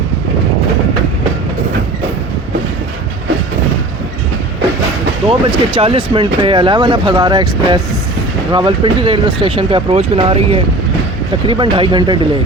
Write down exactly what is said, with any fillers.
दो बज के चालीस मिनट पे अलेवन अप हज़ारा एक्सप्रेस रावलपिंडी रेलवे स्टेशन पे अप्रोच बना रही है, तकरीबन ढाई घंटे डिले।